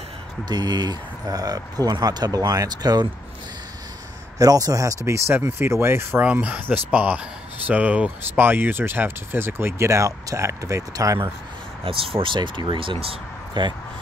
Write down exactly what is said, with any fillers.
the uh, Pool and Hot Tub Alliance code. It also has to be seven feet away from the spa. So spa users have to physically get out to activate the timer. That's for safety reasons, okay?